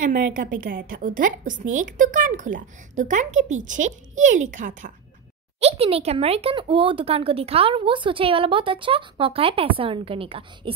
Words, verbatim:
America पे गया था। उधर उसने एक दुकान खोला। दुकान के पीछे ये लिखा था। एक दिन एक अमेरिकन वो दुकान को दिखा और वो सोचा ये वाला बहुत अच्छा मौका है पैसा अर्न करने का।